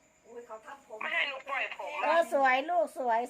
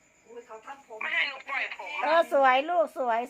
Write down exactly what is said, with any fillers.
อุ้ยเขาทำผมไม่ให้หนูปล่อยผมเออสวยลูกสวย